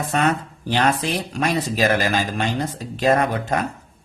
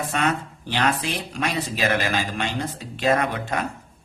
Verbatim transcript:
सात यहाँ से माइनस ग्यारह लेना है, तो माइनस ग्यारह बटा